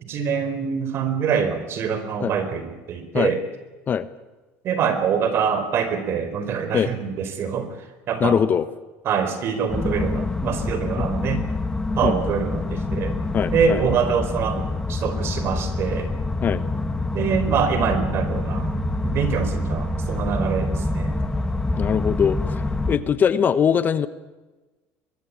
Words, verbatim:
いちねんはんぐらいは中型のバイクに乗っていはい。て、はい。で、まあ、やっぱ大型バイクって乗りたくなるええ。んですよ。やっなるほぱ、ど。はい、スピードを求めるのが、まあ、スピードとかなんで、パワーをうん。求めるようになってきて、はい。はで、大い。型をその取得しまして、はい。で、まあ、今に至るような、免許の時はそんな流れですね。なるほど。えっと、じゃあ今、大型に乗